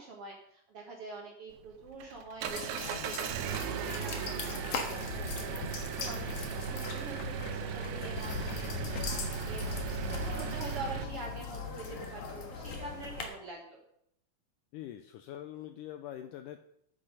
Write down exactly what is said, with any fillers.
সময় দেখা যায় অনেকেই প্রচুর সময় বেশি থাকে হয়তো আবার সেই আগের মতো হয়ে যেতে পারতো। তো সেটা আপনার কেমন লাগলো? জি, সোশ্যাল মিডিয়া বা ইন্টারনেট